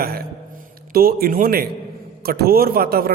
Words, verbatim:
है। तो इन्होंने कठोर वातावरण